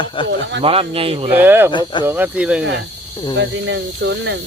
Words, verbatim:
มารับไงหัวละเออหกสองกันทีหนึ่งกันทีหนึ่งศูนย์หนึ่ง